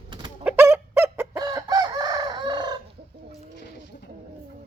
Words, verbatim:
(no speech)